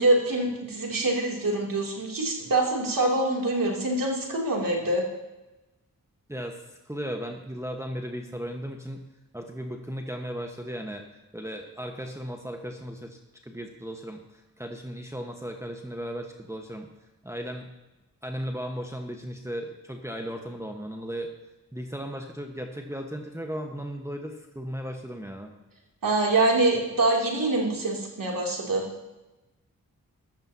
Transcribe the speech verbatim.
ya film, dizi bir şeyler izliyorum diyorsun. Hiç ben senin dışarıda olduğunu duymuyorum. Senin canın sıkılmıyor mu evde? Ya sıkılıyor. Ben yıllardan beri bilgisayar oynadığım için artık bir bıkkınlık gelmeye başladı yani. Böyle arkadaşlarım olsa arkadaşlarımla dışarı çık- çıkıp gezip dolaşırım. Kardeşimin işi olmasa kardeşimle beraber çıkıp dolaşırım. Ailem, annemle babam boşandığı için işte çok bir aile ortamı da olmuyor. Ondan dolayı bilgisayardan başka çok yapacak bir alternatifim yok ama bundan dolayı da sıkılmaya başladım ya. Ha, yani daha yeni yeni mi bu seni sıkmaya başladı?